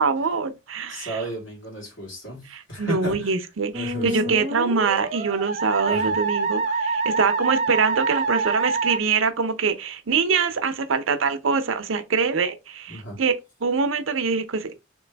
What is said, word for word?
favor. Sábado y domingo no es justo. No, y es que, No es que yo justo. quedé traumada y yo los sábados y los Ajá. domingos estaba como esperando que la profesora me escribiera como que, niñas, hace falta tal cosa. O sea, créeme Ajá. que hubo un momento que yo dije, pues,